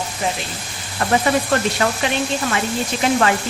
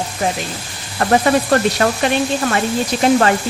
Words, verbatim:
Of कर रही हूँ। अब बस अब इसको डिश आउट करेंगे। हमारी ये चिकन बाल्टी